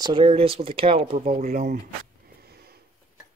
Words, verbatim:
So there it is with the caliper bolted on.